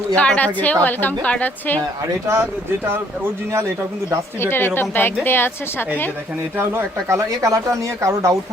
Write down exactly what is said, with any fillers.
Card আছে, welcome card আছে। আর এটা যেটা অরিজিনাল, এটাও কিন্তু ডাস্টি ব্যাগ এরকম থাকবে, ব্যাগ দেয়া আছে সাথে। এই যে দেখেন, এটা হলো একটা কালার। এই কালারটা নিয়ে কারো ডাউট